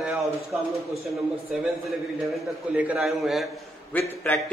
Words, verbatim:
है और उसका हम लोग क्वेश्चन नंबर सेवन से लेकर इलेवन तक को लेकर आए हुए हैं विथ प्रैक्टिस।